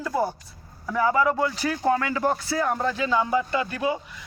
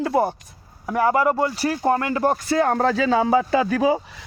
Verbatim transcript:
box আমি আবারও বলছি, কমেন্ট বক্সে আমরা যে নাম্বারটা দিব